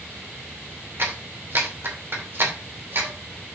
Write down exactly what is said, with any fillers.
(no speech)